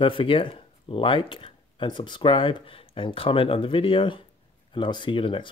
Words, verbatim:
Don't forget, like and subscribe and comment on the video, and I'll see you in the next one.